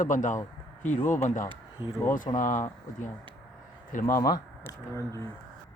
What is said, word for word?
ਬੰਦਾ ਉਹ ਹੀਰੋ ਬੰਦਾ ਬਹੁਤ ਸੋਹਣਾ ਉਹਦੀਆਂ ਫਿਲਮਾਂ ਵਾ। ਹਾਂਜੀ।